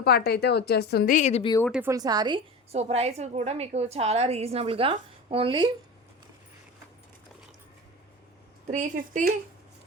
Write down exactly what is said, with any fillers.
Part అయితే వచ్చేస్తుంది. ఇది బ్యూటిఫుల్ శారీ. సో ప్రైస్ కూడా మీకు చాలా రీజనబుల్గా ఓన్లీ త్రీ ఫిఫ్టీ